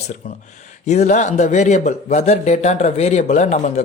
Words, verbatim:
இருக்கணும். இதில் அந்த வேரியபிள் வெதர் டேட்டான்ற வேரியபிளை நம்ம இங்கே